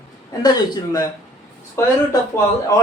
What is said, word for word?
എന്താ ചോദിച്ചിട്ടുള്ളത്? Square root of